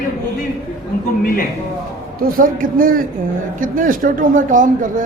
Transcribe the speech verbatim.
वो भी उनको मिले। तो सर कितने कितने स्टेटों में काम कर रहे हैं?